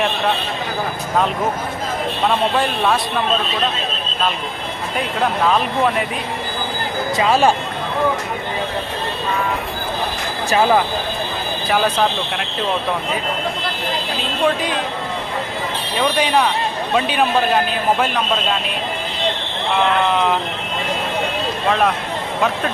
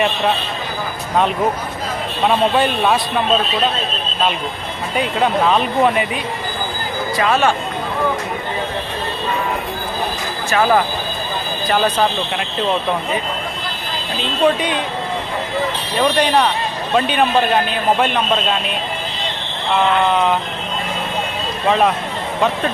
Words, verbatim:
యాత్ర నాలుగు, మన మొబైల్ లాస్ట్ నంబర్ కూడా నాలుగు. అంటే ఇక్కడ నాలుగు అనేది చాలా చాలా చాలాసార్లు కనెక్టివ్ అవుతుంది. అండ్ ఇంకోటి, ఎవరిదైనా బండి నంబర్ కానీ మొబైల్ నంబర్ కానీ వాళ్ళ బర్త్